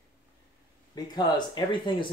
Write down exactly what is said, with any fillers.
because everything is